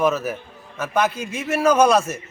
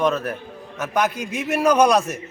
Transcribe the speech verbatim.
বড়দের আর পাখি বিভিন্ন ফল আছে।